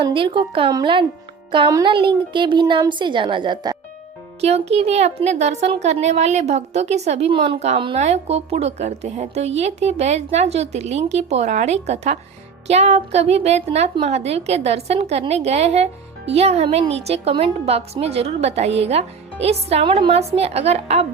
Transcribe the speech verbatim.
मंदिर को कामला कामना लिंग के भी नाम से जाना जाता है, क्योंकि वे अपने दर्शन करने वाले भक्तों की सभी मनोकामनाओं को पूर्ण करते हैं। तो ये थी बैजनाथ ज्योतिर्लिंग की पौराणिक कथा। क्या आप कभी बैजनाथ महादेव के दर्शन करने गए हैं? यह हमें नीचे कमेंट बॉक्स में जरूर बताइएगा। इस श्रावण मास में अगर आप